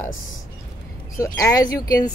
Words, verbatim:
So as you can